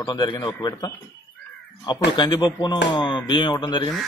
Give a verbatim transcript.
ఇవ్వడం జరిగింది ఒక విడత. అప్పుడు కందిపప్పును బియ్యం ఇవ్వడం జరిగింది.